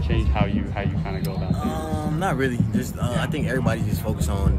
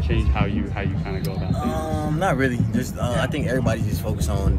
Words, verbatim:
change how you how you kind of go about things? Um, not really. Just uh, I think everybody just focus on